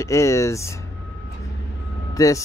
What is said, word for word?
is this